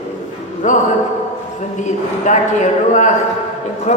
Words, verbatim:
Noch von den Daki und Noach im Kopf.